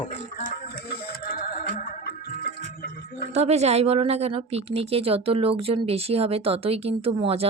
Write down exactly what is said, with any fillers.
তবে যাই বলো না কেন, পিকনিকে যত লোকজন বেশি হবে ততই কিন্তু মজা